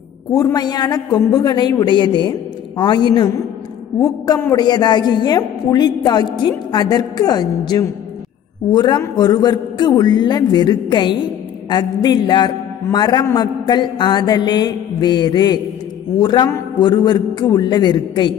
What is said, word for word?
கூர்மையான கொம்புகளை உடையது. ஆயினும் ஊக்கம் உடையதாகிய புலித்தாக்கின் அதற்கு அஞ்சும். உரம் ஒருவர்க்கு உள்ள வெறுக்கை அஃதில்லார் மரமக்கள் ஆதலே வேறு. உரம் ஒருவர்க்கு உள்ள வெறுக்கை